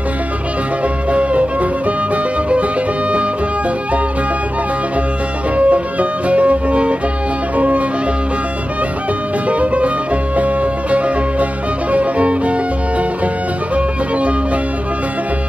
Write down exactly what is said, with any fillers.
(no speech)